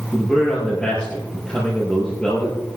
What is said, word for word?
to burn on the basket, the coming of those velvet